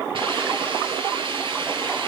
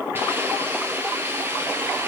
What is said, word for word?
(no speech)